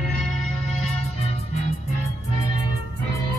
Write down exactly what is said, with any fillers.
(no speech)